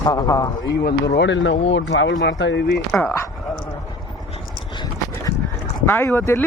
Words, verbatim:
ಈ ಒಂದು ರೋಡಲ್ಲಿ ನಾವು ಟ್ರಾವೆಲ್ ಮಾಡ್ತಾ ಇದೀವಿ. ನಾ ಇವತ್ತೆಲ್ಲಿ